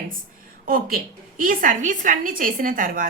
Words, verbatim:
okay, ఈ సర్వీస్లన్నీ చేసిన తర్వాత